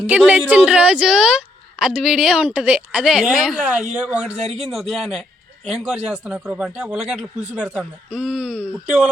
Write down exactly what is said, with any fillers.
కింద తెచ్చిన రోజు అది వీడియో ఉంటది. అదే ఒకటి జరిగింది ఉదయాన్నే. ఏం కూర చేస్తున్నా కృప అంటే ఉల్లగడ్డలు పులుసు పెడతాను.